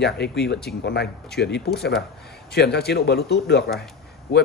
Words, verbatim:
Nhạc e quy vận trình ngon lành. Chuyển input xem nào. Chuyển sang chế độ Bluetooth được này.